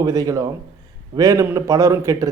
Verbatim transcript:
விதைகளும் வேணும்னு பலரும் கேட்டிருக்காங்க.